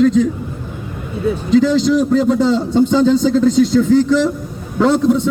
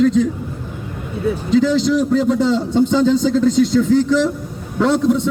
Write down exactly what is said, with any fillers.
ജിതേഷ്, പ്രിയപ്പെട്ട സംസ്ഥാന general secretary Shri Shafeeq, block president